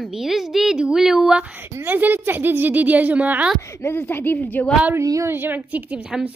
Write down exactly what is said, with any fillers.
فيروس جديد واللي هو نزل التحديث الجديد يا جماعة، نزل تحديث الجوار واليوم يا جماعة كتير كتير متحمسة